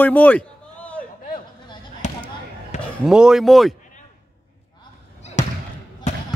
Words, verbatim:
môi môi môi môi